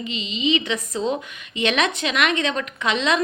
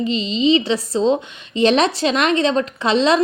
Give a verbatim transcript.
ಈ ಡ್ರೆಸ್ಸು ಎಲ್ಲ ಚೆನ್ನಾಗಿದೆ ಬಟ್ ಕಲರ್